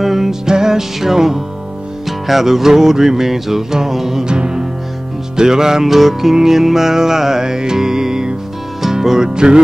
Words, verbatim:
has shown how the road remains alone, and still I'm looking in my life for a true